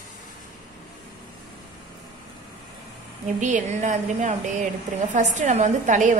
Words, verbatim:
இப்படி எல்லாத்துலயுமே அப்படியே எடுத்துருங்க. ஃபர்ஸ்ட் நம்ம வந்து தலையை